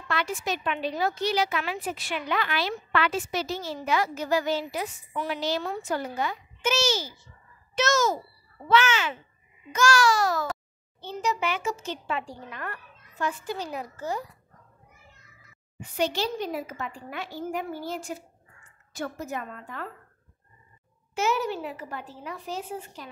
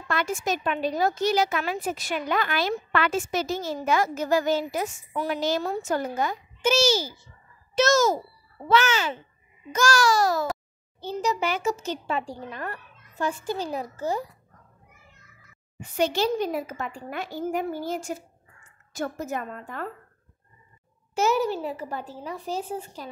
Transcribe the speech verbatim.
Participate பண்ணுறீங்களோ கீழே comment செக்ஷனில் I am participating in the give அவேன்ட்டு உங்கள் நேமும் சொல்லுங்கள். Three two one go. இந்த மேக்கப் கிட் பார்த்தீங்கன்னா ஃபஸ்ட்டு வின்னருக்கு, செகண்ட் வின்னருக்கு பார்த்தீங்கன்னா இந்த மினியேச்சர் சொப்பு ஜாமா தான், தேர்டு வின்னருக்கு பார்த்தீங்கன்னா ஃபேஸஸ் ஸ்கேனர்